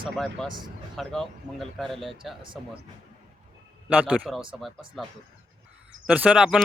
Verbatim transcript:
Bypass हडगाव मंगल कार्यालयाच्या समोर Latur. Latur bypass Latur. तर सर आपण